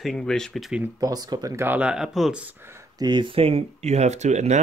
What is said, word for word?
distinguish between Boskop and Gala apples. The thing you have to announce